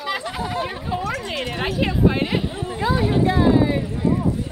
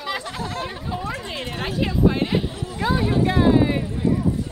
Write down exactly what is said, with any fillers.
You're coordinated. I can't fight it. Go, you guys.